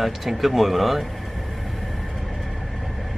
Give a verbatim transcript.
tranh cướp mồi của nó đấy.